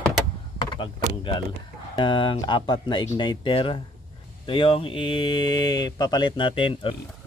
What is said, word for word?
pagtanggal ng apat na igniter. Ito yung ipapalit natin.